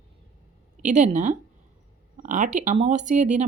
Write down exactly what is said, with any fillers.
ಇದನ್ನು ಆಟಿ ಅಮಾವಾಸ್ಯೆಯ ದಿನ